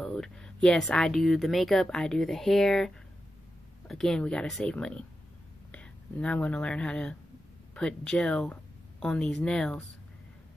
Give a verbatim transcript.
Yes, I do the makeup, I do the hair. Again, we gotta save money. Now I'm gonna learn how to put gel on these nails.